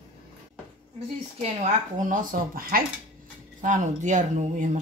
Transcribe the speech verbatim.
bariiskeena waa kuu noo soo baxay saanu diyaar noogu yahay